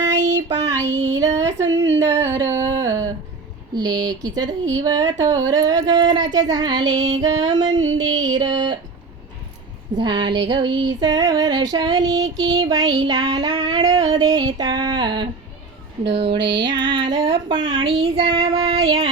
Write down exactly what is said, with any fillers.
आई पाहिलं सुंदर लेकीचं दैवत थोर घराचे झाले ग मंदिर झाले गवीचं वर्ष लेकी बाईला लाड देता डोळे आलं पाणी जावाया